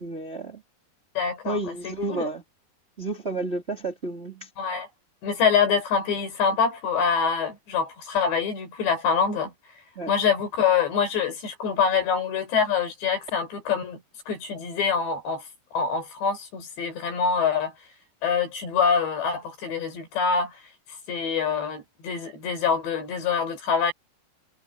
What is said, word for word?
Mais euh, ouais, D'accord, bah c'est ils ouvrent, cool. euh, ils ouvrent pas mal de place à tout le monde. Ouais. Mais ça a l'air d'être un pays sympa pour, à- genre pour travailler, du coup, la Finlande. Ouais. Moi, j'avoue que moi, je, si je comparais l'Angleterre, euh, je dirais que c'est un peu comme ce que tu disais en, en, en- en France, où c'est vraiment, euh, euh, tu dois euh, apporter des résultats, c'est euh, des, des heures de, des horaires de travail.